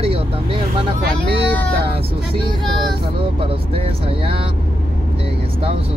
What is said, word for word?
También hermana Juanita, sus hijos, saludos para ustedes allá en Estados Unidos.